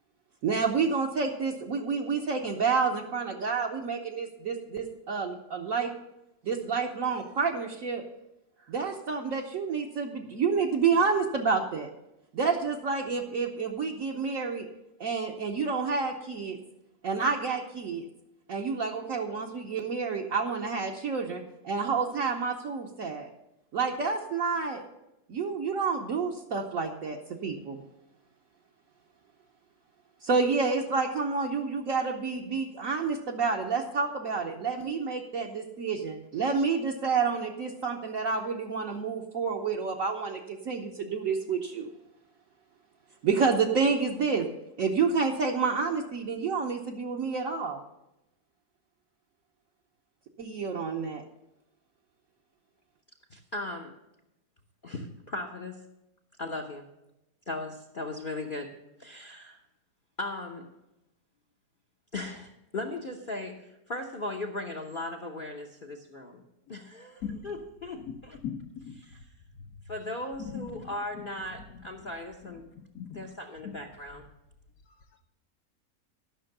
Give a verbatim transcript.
Now, if we gonna take this, we we we taking vows in front of God. We making this this this uh a life this lifelong partnership. That's something that you need to be, you need to be honest about that. That's just like if if if we get married and and you don't have kids and I got kids and you like, okay, well, once we get married, I want to have children, and the whole time my tubes tied. Like, that's not, you you don't do stuff like that to people. So yeah, it's like, come on, you you gotta be be honest about it. Let's talk about it. Let me make that decision. Let me decide on if this is something that I really want to move forward with, or if I want to continue to do this with you. Because the thing is this: if you can't take my honesty, then you don't need to be with me at all. Yield on that. Um, Prophetess, I love you. That was that was really good. Um, let me just say, first of all, you're bringing a lot of awareness to this room. For those who are not, I'm sorry, there's some, there's something in the background.